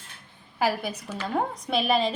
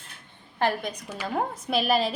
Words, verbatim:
కలిపేసుకుందాము. Smell అనేది